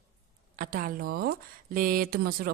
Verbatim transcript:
Atalo le tumasuro